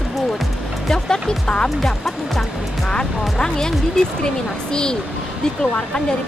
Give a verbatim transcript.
tersebut. Daftar hitam dapat mencantumkan orang yang didiskriminasi, dikeluarkan dari